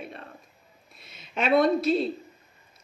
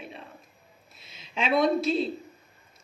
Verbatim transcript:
এমনকি